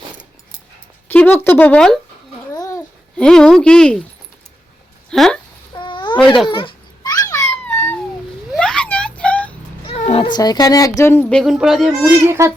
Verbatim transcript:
কি বক্তব্য বল? এই ও কি? হ্যাঁ ওই দেখো। আচ্ছা এখানে একজন বেগুন পোড়া দিয়ে মুড়ি দিয়ে খাচ্ছে।